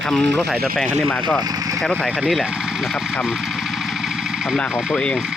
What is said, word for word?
ทำรถไถดัดแปลงคันนี้มาก็แค่รถไถคันนี้แหละนะครับทำทำนาของตัวเอง